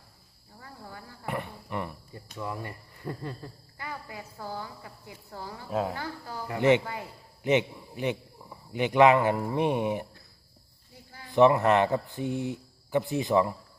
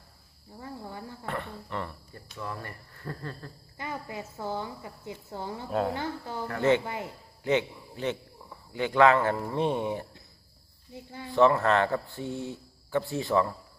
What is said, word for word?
ระวังร้อนนะคะอ๋อเจ็ดสองเนี่ยเก้าแปดสองกับเจ็ดสองแล้วเนาะต่อเลขเลขเลขเลขล่างกันมีสองหากับสี่กับสี่สอง